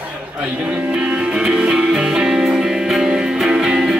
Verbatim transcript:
Alright, you gonna